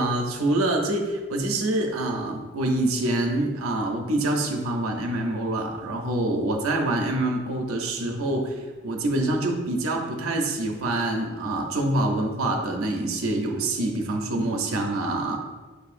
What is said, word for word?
呃，除了这我其实，呃，我以前，啊，我比较喜欢玩 MMO 啦，然后我在玩 MMO 的时候，我基本上就比较不太喜欢，啊，中华文化的那一些游戏，比方说墨香啊。